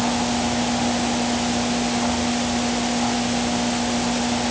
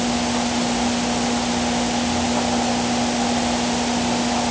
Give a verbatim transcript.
(no speech)